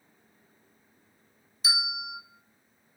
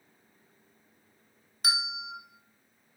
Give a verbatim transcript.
(no speech)